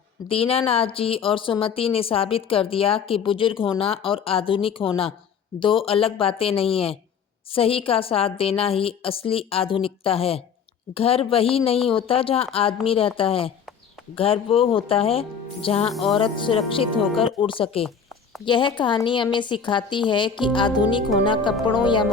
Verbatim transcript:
दीनानाथ जी और सुमति ने साबित कर दिया कि बुजुर्ग होना और आधुनिक होना दो अलग बातें नहीं हैं। सही का साथ देना ही असली आधुनिकता है। घर वही नहीं होता जहां आदमी रहता है, घर वो होता है जहां औरत सुरक्षित होकर उड़ सके। यह कहानी हमें सिखाती है कि आधुनिक होना कपड़ों या